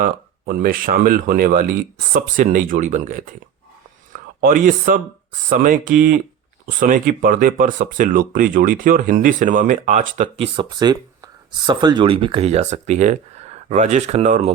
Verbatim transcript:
उनमें शामिल होने वाली सबसे नई जोड़ी बन गए थे। और ये सब समय की उस समय की पर्दे पर सबसे लोकप्रिय जोड़ी थी और हिंदी सिनेमा में आज तक की सबसे सफल जोड़ी भी कही जा सकती है। राजेश खन्ना और